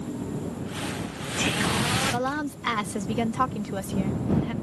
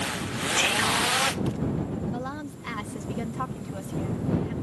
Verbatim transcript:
Balaam's ass has begun talking to us here.